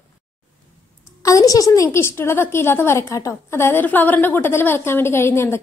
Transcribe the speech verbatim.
അതിനുശേഷം നിങ്ങൾക്ക് ഇഷ്ടമുള്ളതൊക്കെ ഇല്ലാത്ത വരക്കാട്ടോ. അതായത് ഒരു ഫ്ലവറിന്റെ കൂട്ടത്തിൽ വരക്കാൻ വേണ്ടി കഴിയുന്ന എന്തൊക്കെ